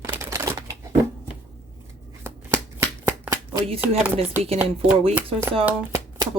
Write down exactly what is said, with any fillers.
Well, you two haven't been speaking in four weeks or so.